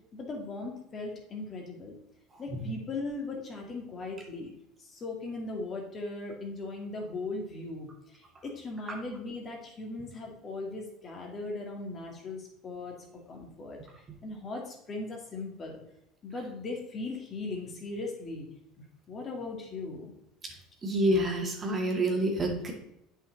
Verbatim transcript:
but the warmth felt incredible. Like people were chatting quietly, soaking in the water, enjoying the whole view. It reminded me that humans have always gathered around natural spots for comfort, and hot springs are simple, but they feel healing, seriously. What about you? Yes, I really agree.